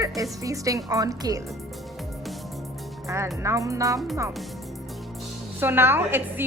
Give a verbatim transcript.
is feasting on kale. And nom nom nom. So now it's the